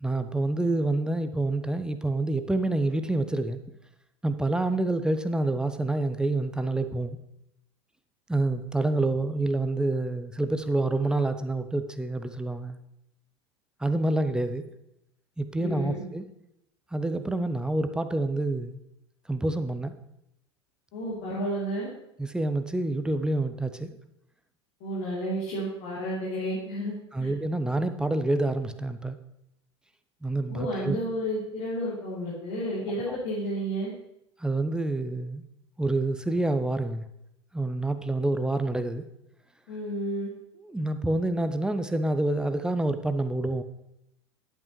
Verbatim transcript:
நான் அப்போ வந்து வந்தேன், இப்போ வந்துட்டேன். இப்போ வந்து எப்பயுமே நான் எங்க வீட்லயும் வச்சிருக்கேன். நான் பல ஆண்டுகள் கழிச்சு நான் அத வாசனா என் கை வந்து தன்னாலே போகும். அ தடங்கலோ, இல்ல வந்து சில பேர் சொல்லுவாங்க, ரொம்ப நாள் ஆச்சுன்னா விட்டுருச்சு அப்படி சொல்லுவாங்க. அது மாரிலாம் கிடையாது. இப்பயும் நான் ம். வாசிச்சு, அதுக்கப்புறமா நான் ஒரு பாட்டு வந்து கம்போஸும் பண்ணேன். ஓ! பரவால்லங்க. இசையமைச்சு யூடியூப்லயும் விட்டாச்சு. ஓ! நல்ல விஷயம். பாராட்டுகிறேன். அது எப்படின்னா, நானே பாடல் எழுத ஆரம்பிச்சுட்டேன் அப்ப. அந்த ஓ! பாட்டு அந்த எழு ஒரு திறனும் இருக்கா உங்களுக்கு? எத ஆமா. பத்தி எழுதுனீங்க? அது வந்து ஒரு சிரியா வாருங்க. ஒரு நாட்ல வந்து ஒரு வார் நடக்குது. ம், ம். அப்போ வந்து என்னாச்சுன்னா, சரி நான் அது அதுக்காக நான் ஒரு பாட்டு நம்ம விடுவோம்.